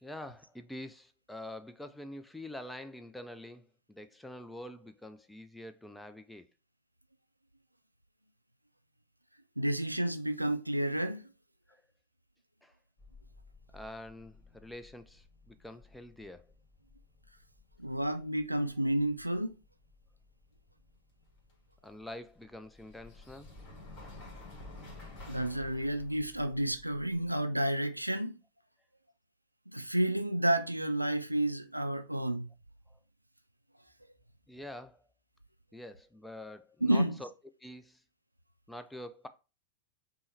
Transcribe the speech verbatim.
Yeah, it is uh, because when you feel aligned internally, the external world becomes easier to navigate. Decisions become clearer. And relations becomes healthier. Work becomes meaningful. And life becomes intentional. That's a real gift of discovering our direction. The feeling that your life is our own. Yeah, yes, but not Yes. Sophie peace, not your pa-